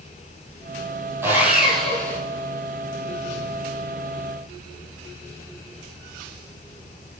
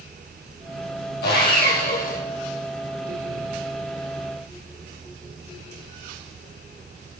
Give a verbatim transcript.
(no speech)